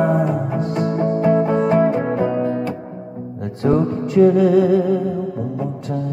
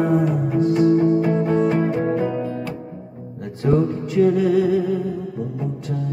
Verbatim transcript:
I told you one more time.